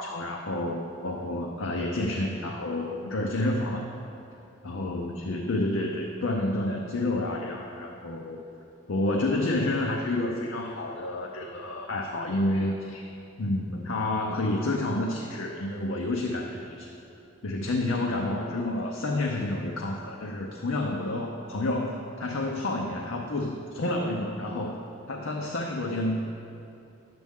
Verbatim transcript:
然后包括呃也健身，然后这儿健身房，然后去对对对对，锻炼锻炼肌肉啊这样。然后我我觉得健身还是一个非常好的这个爱好，因为嗯，它可以增强我的体质，因为我尤其感觉就是前几天我感冒，我只用了三天时间我就康复了。但是同样的，我的朋友他稍微胖一点，他不从来不运动，然后他他三十多天